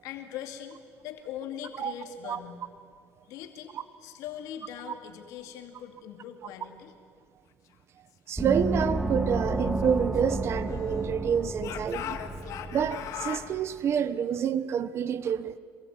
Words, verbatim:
and rushing that only creates burnout. Do you think slowly down education could improve quality? Slowing down could uh, improve understanding and reduce anxiety, but systems fear losing competitiveness.